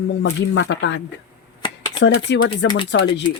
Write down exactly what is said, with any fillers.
mong maging matatag. So let's see what is the Moontology.